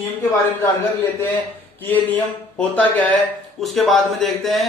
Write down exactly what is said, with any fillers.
नियम के बारे में जानकारी लेते हैं कि ये नियम होता क्या है, उसके बाद में देखते हैं